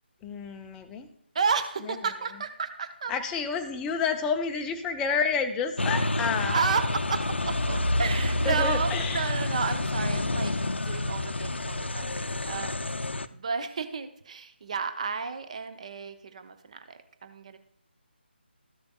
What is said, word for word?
Mm, maybe. Maybe. Actually, it was you that told me. Did you forget already? I just said that. No, no, no, no. I'm sorry. I'm like doing overthinking all of a sudden. Uh, but yeah, I am a K drama fanatic. I'm gonna